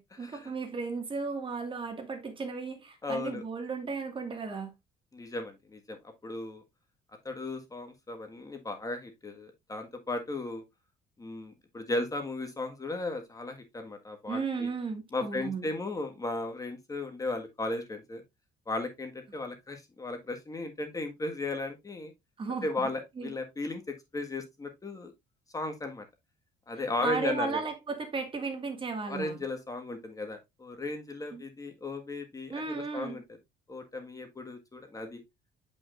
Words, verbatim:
ఇంకా మీ ఫ్రెండ్సు వాళ్ళు ఆట పట్టించినవి అన్నీ అవును. బోలెడుంటాయనుకుంట గదా! నిజమండి. నిజం. అప్పుడు 'అతడు' సాంగ్స్ అవన్నీ బాగా హిట్. దాంతో పాటు హ్మ్. ఇప్పుడు 'జల్సా' మూవీ సాంగ్స్ గూడా చాలా హిట్ అన్నమాట. హ్మ్. వాటికి హ్మ్. మా ఫ్రెండ్స్ అవునవును. ఏమో మా ఫ్రెండ్స్ ఉండేవాళ్ళు కాలేజ్ ఫ్రెండ్స్. వాళ్ళకేంటంటే వాళ్ళ క్రష్ వాళ్ళ క్రష్‌ని ఏంటంటే ఇంప్రెస్ జేయాలని అంటే వాళ్ళ ఓకే. వీళ్ళ ఫీలింగ్స్ ఎక్స్‌ప్రెస్ జేస్తున్నట్టు సాంగ్స్ అన్నమాట. అదే 'ఆరెంజ్' అన్నారు పాడేవాళ్ళా? గదా! లేకపోతే పెట్టి వినిపించేవాళ్ళా? 'ఆరెంజ్‌లో' సాంగ్ ఉంటుంది గదా! ఓ రేంజ్ హ్మ్. లవ్ ఇది ఓ బేబీ అని హ్మ్. ఒక హ్మ్. సాంగ్ ఉంటది. ఓటమి ఎప్పుడు చూడనది.